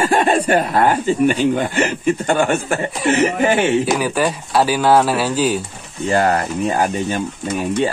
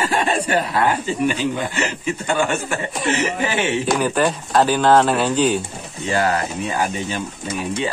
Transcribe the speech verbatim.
Neng mah ditaros teh. Hey. Ini teh adina Neng Enji. Ya, ini adanya Neng Enji.